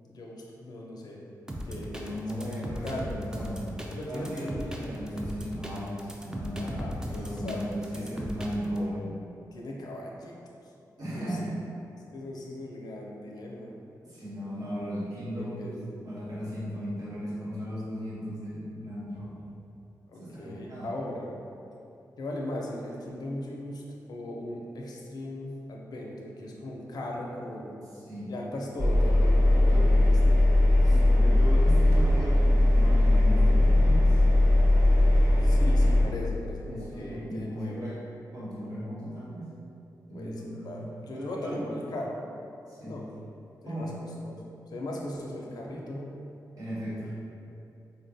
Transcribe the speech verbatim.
Yo, no, no sé. Eh, tiene caballitos. Eso es el gran dilema. Sí, no, no, el Kingdom que es va a sacar ciento veinte dólares contra los doscientos del Land Rover. Eso Ok, está complicado. ahora, ¿qué vale más, el Kingdom Just o un Extreme Adventure, que es como un carro con Sí. llantas todo? Sí, porque yo estoy de acuerdo porque tiene mecánicas diferentes. Sí, sí, parece, parece como que Eh, tiene puede muy, re- control remoto tal vez. puede ser, va. Yo le voy también por el carro. Sí. No, se ve más costoso. Se ve más costoso el carrito. En efecto.